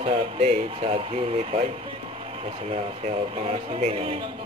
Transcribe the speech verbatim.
sa update sa G M A five. May sa mga siya pang asimbay na